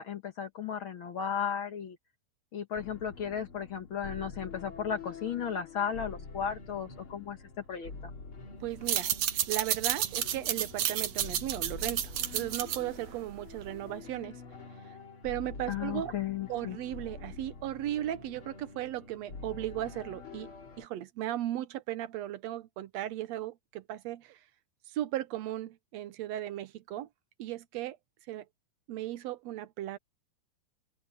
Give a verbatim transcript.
empezar como a renovar y y, por ejemplo, quieres, por ejemplo, eh, no sé, empezar por la cocina, o la sala, o los cuartos, o ¿cómo es este proyecto? Pues mira, la verdad es que el departamento no es mío, lo rento, entonces no puedo hacer como muchas renovaciones, pero me pasó Ah, algo okey, sí. horrible, así horrible, que yo creo que fue lo que me obligó a hacerlo y, híjoles, me da mucha pena, pero lo tengo que contar y es algo que pase súper común en Ciudad de México, y es que se me hizo una plaga.